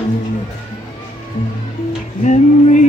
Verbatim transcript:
Memory